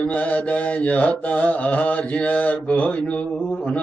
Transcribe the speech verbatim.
Mada Yata Arjina Goinu